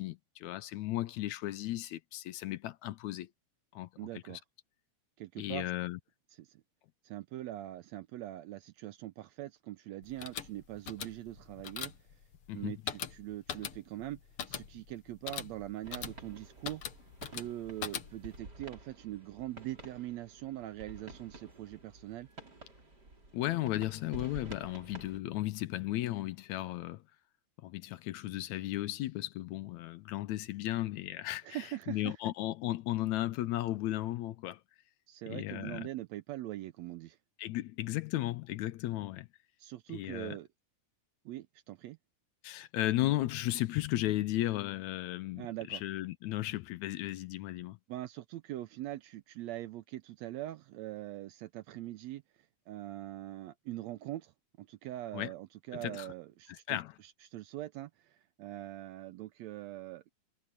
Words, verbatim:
tu vois? C'est moi qui l'ai choisi, c'est c'est ça m'est pas imposé en en quelque D'accord. sorte Quelque et part, heu c'est c'est c'est un peu la c'est un peu la la situation parfaite, comme tu l'as dit, hein, tu n'es pas obligé de travailler, Mmh mais tu mh. tu le tu le fais quand même. Ce qui quelque part, dans la manière de ton discours, peut peut détecter en fait une grande détermination dans la réalisation de ses projets personnels. Ouais, on va dire ça, ouais, ouais, bah, envie de envie de s'épanouir, envie de faire, heu, envie de faire quelque chose de sa vie aussi parce que bon, heu, glander c'est bien mais heu, mais on on on on en a un peu marre au bout d'un moment, quoi C'est vrai et que heu glander ne paye pas le loyer, comme on dit. Ex exactement, exactement, ouais Surtout et heu que oui, je t'en prie. Heu, non, non, je sais plus ce que j'allais dire, hem, Ah d'accord. je non, je sais plus, vas-y vas-y, dis-moi, dis-moi. Ben, surtout qu'au final, tu tu l'as évoqué tout à l'heure, heu, cet après-midi, heu, une rencontre, en tout Ouais, cas, heu, en tout cas, peut-être, heu, je je te le j'espère. je je te le souhaite, hein, heu, donc heu